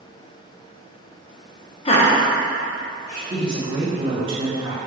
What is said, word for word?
It is a great blow to the pride.